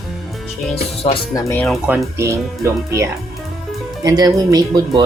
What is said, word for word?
Chili sauce na mayroong konting lumpia. And then we make budbod.